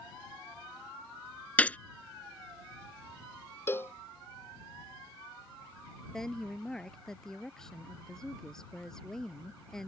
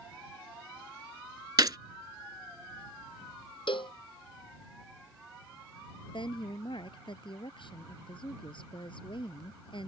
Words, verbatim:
Then he remarked that the erection of Vesuvius was waning and